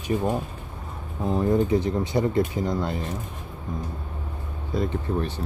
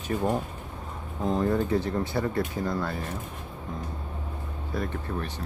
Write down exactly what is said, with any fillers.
지고 어, 이렇게 지금 새롭게 피는 아이예요. 음, 새롭게 피고 있습니다.